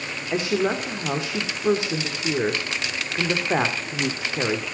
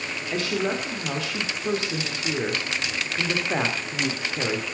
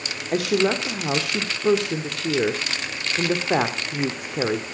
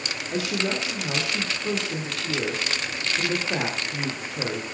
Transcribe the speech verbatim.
As she left the house, she burst into tears from the fact Ruth carried